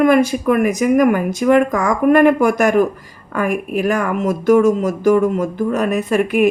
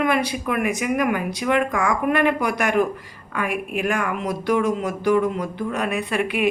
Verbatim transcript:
మనిషికి కూడా నిజంగా మంచివాడు కాకుండానే పోతారు. ఇలా మొద్దోడు మొద్దోడు మొద్దోడు అనేసరికి